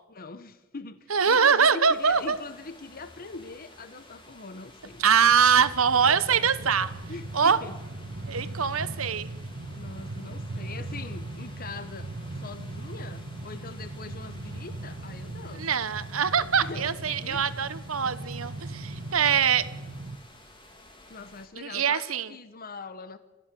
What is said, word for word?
Não. inclusive, queria, inclusive, queria aprender a dançar forró, não sei. Ah, forró eu sei dançar. Oh, e como eu sei? Nossa, não sei. Assim, em casa, sozinha? Ou então depois de umas biritas? Aí eu danço. Não, eu sei, eu adoro um forrozinho. É... Nossa, acho legal. E assim... fiz uma aula na